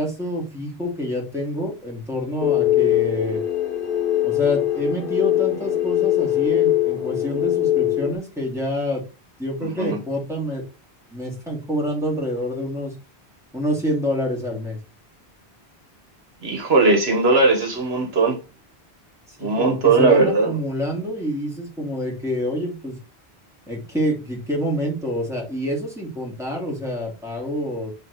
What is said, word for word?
gasto fijo que ya tengo en torno a que, o sea, he metido tantas cosas así en, en cuestión de suscripciones que ya yo creo que de cuota me, me están cobrando alrededor de unos, unos cien dólares al mes. Híjole, cien dólares es un montón. Sí, un montón, la verdad. Acumulando y dices como de que, oye, pues, eh, ¿qué, qué, qué momento? O sea, y eso sin contar, o sea, pago